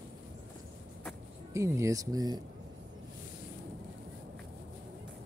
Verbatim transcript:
I nie sme